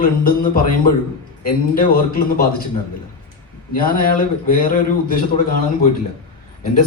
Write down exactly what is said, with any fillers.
ഉണ്ടെന്ന് പറയുമ്പോഴും എൻ്റെ വർക്കിലൊന്നും ബാധിച്ചിട്ടുണ്ടായിരുന്നില്ല. ഞാൻ അയാളെ വേറെ ഒരു ഉദ്ദേശത്തോടെ കാണാനും പോയിട്ടില്ല. എൻ്റെ